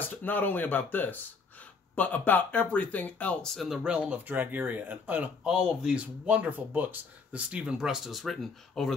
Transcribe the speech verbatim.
not only about this, but about everything else in the realm of Drageria and, and all of these wonderful books that Stephen Brust has written over